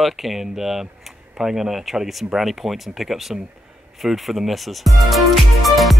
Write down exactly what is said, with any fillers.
And uh, probably gonna try to get some brownie points and pick up some food for the missus.